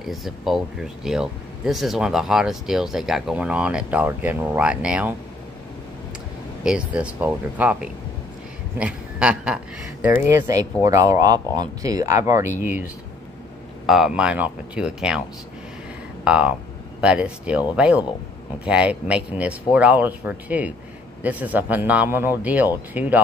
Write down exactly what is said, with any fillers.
Is the Folgers deal. This is one of the hottest deals they got going on at Dollar General right now. Is this Folger coffee. There is a four dollar off on two. I've already used uh, mine off of two accounts. Uh, but it's still available. Okay? Making this four dollars for two. This is a phenomenal deal. two dollars.